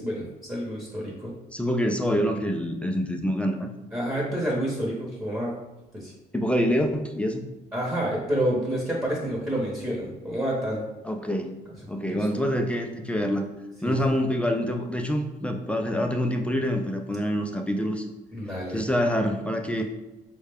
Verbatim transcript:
Bueno, es algo histórico. Supongo que es obvio, ¿no? Que el, el centrismo gana. Ajá, pues algo histórico, como, ah, pues sí. Tipo Galileo y eso. Ajá, pero no es que aparezca, sino que lo mencionan, como a tal Ok, caso. ok, bueno, Entonces, entonces hay que, hay que verla. Menos sí, aún, igual, de de hecho, me- ahora tengo un tiempo libre, me voy a poner en los capítulos. Entonces te dale. voy a dejar para que